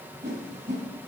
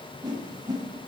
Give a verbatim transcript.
(no speech)